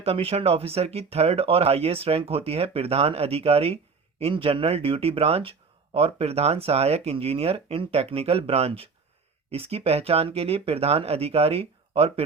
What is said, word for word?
Commissioned officer की third और highest rank होती है प्रधान अधिकारी इन जनरल ड्यूटी ब्रांच और प्रधान सहायक इंजीनियर इन टेक्निकल ब्रांच। इसकी पहचान के लिए प्रधान अधिकारी और